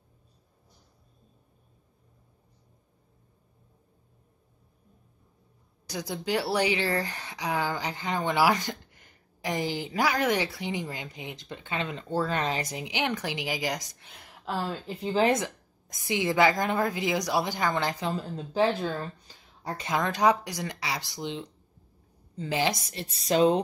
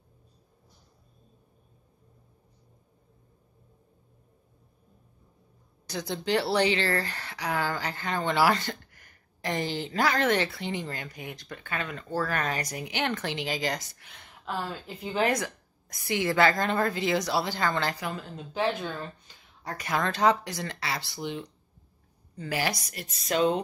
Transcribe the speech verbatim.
It's a bit later. Um, I kind of went on a, not really a cleaning rampage, but kind of an organizing and cleaning, I guess. Um, if you guys see the background of our videos all the time when I film in the bedroom, our countertop is an absolute mess. It's so